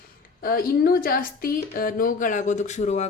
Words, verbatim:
ಇನ್ನೂ ಜಾಸ್ತಿ ನೋವುಗಳಾಗೋದಕ್ಕೆ ಶುರುವಾಗ